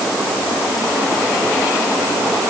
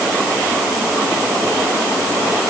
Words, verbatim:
(no speech)